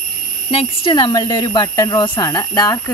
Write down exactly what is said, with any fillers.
Next നമ്മളുടെ ഒരു button rose ആണ്. ഡാർക്ക്